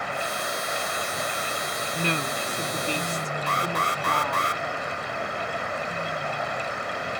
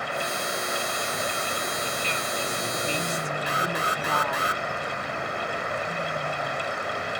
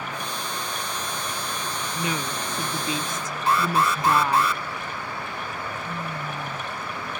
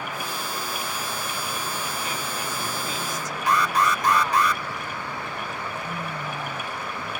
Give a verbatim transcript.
No, said the beast. You must die.